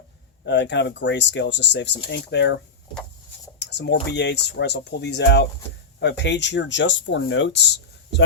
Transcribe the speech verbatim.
uh, kind of a grayscale, just save some ink there. Some more B eights, right, so I'll pull these out. I have a page here just for notes.